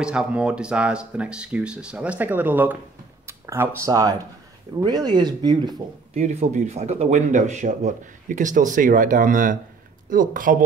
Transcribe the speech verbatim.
have more desires than excuses. So let's take a little look outside. It really is beautiful, beautiful, beautiful. I got the window shut, but you can still see right down there, little cobble